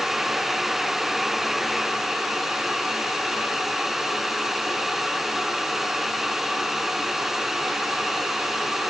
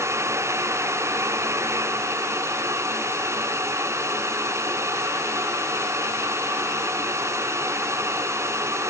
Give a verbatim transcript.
(no speech)